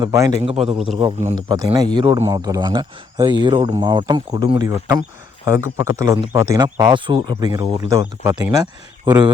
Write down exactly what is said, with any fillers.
இந்த பாயிண்ட் எங்கே பார்த்து கொடுத்துருக்கோம் அப்படின்னு வந்து பார்த்திங்கன்னா ஈரோடு மாவட்டத்தில் தாங்க. அதாவது ஈரோடு மாவட்டம் கொடுமுடி வட்டம், அதுக்கு பக்கத்தில் வந்து பார்த்திங்கன்னா பாசூர் அப்படிங்கிற ஊரில் தான் வந்து பார்த்திங்கன்னா ஒரு